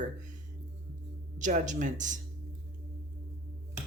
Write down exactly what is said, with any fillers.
judgment.